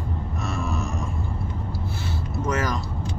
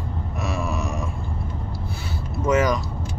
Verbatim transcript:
Uh, well,